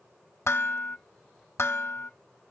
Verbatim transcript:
(no speech)